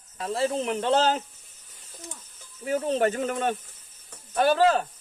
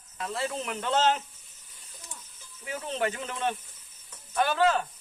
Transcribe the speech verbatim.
Anh ấy rung mình đó lang. Liêu rung bảy chim đâu nè. À gặp đó.